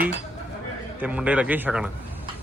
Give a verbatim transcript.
ਤੇ ਮੁੰਡੇ ਲੱਗੇ ਛਕਣ।